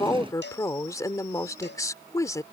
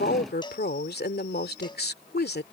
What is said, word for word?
vulgar prose and the most exquisite